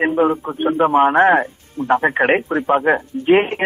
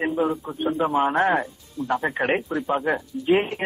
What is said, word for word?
என்பதற்கு சொந்தமான நகைக்கடை, குறிப்பாக ஜே